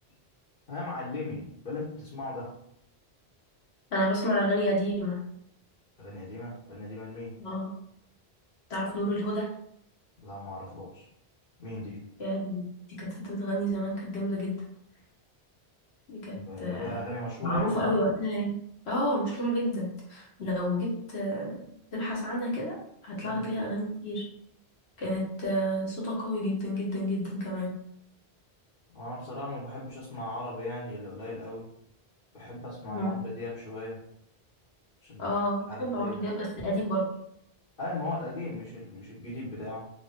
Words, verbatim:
يا معلمي اللي انت بتسمعه ده انا بسمع اغاني قديمه. اغاني قديمه؟ اغاني قديمه لمين؟ اه، تعرف نور الهدى؟ لا ما اعرفهاش. مين دي؟ يا ابني، دي كانت بتغني زمان، كانت جامده جدا. دي كانت آه، ليها آه، اغاني مشهوره يعني معروفه قوي معروفه؟ وقتها يعني. اه، مشهوره جدا. لو جيت آه، تبحث عنها كده هتلاقي مم. فيها اغاني كتير. كانت آه، صوتها قوي جدا جدا جدا كمان. انا بصراحه ما بحبش اسمع عربي يعني الا قليل قوي. بحب اسمع مم. عمرو دياب شويه عشان اه، عارف بحب عمرو ليه. دياب بس القديم برضه. اه ما هو القديم مش ال- مش الجديد بتاعه.